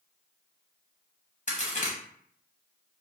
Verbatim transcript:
(no speech)